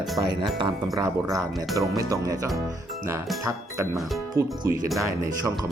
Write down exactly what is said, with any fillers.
ไปนะตามตำราโบราณเนี่ยตรงไม่ตรงเนี่ยก็นะทักกันมาพูดคุยกันได้ในช่องคอม